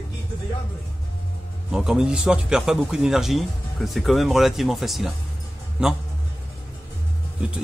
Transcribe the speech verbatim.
Donc en midi soir, tu perds pas beaucoup d'énergie, que c'est quand même relativement facile. Hein. Non ?